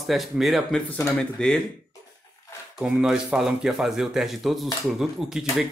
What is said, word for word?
teste primeiro, é o primeiro funcionamento dele. Como nós falamos que ia fazer o teste de todos os produtos, o kit veio